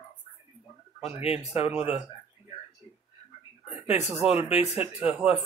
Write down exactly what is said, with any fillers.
Won game seven with a bases loaded base hit to left